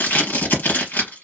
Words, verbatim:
(no speech)